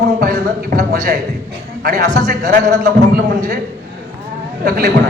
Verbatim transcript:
म्हणून पाहिलं ना की फार मजा येते. आणि असाच एक घराघरातला प्रॉब्लेम म्हणजे टकलेपणा.